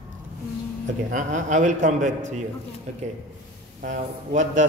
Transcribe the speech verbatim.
Mm. Okay, I, I will come back to you. Okay. Okay. Uh, what does